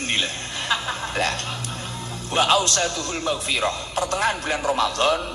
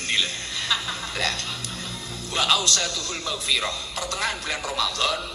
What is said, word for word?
Wa ausatuhul maghfirah. Pertengahan bulan Ramadan